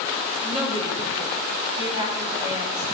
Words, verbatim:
Nobody could hear. He had his hands